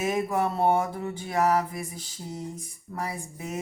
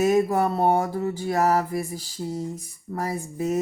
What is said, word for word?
é igual a módulo de A vezes X mais B